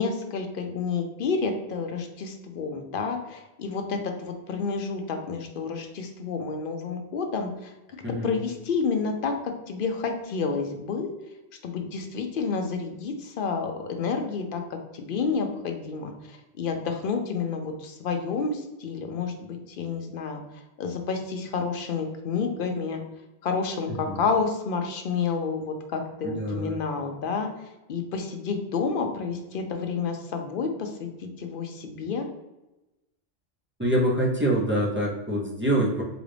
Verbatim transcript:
несколько дней перед э, Рождеством, да, и вот этот вот промежуток между Рождеством и Новым годом как-то Мгм. провести именно так, как тебе хотелось бы, чтобы действительно зарядиться э, энергией так, как тебе необходимо, и отдохнуть именно вот в своем стиле. Может быть, я не знаю, запастись хорошими книгами, хорошим Мгм. какао с маршмеллоу, вот как ты Да. упоминал, да, и посидеть дома, провести это время с собой, посвятить его себе. Ну, я бы хотел, да, так вот сделать. Про